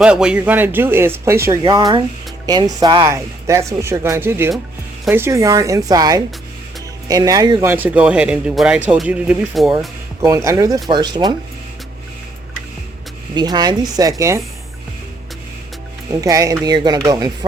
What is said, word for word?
But what you're going to do is place your yarn inside. That's what you're going to do. Place your yarn inside, and now you're going to go ahead and do what I told you to do before, going under the first one, behind the second, okay, and then you're going to go in front